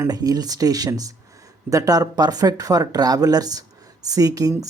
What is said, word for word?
and hill stations that are perfect for travelers seeking